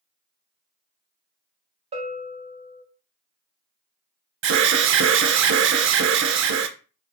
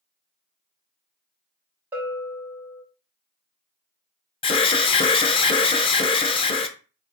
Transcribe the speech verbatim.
(no speech)